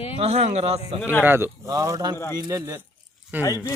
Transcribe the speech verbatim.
రాదు రావడానికి వీలే లేదు.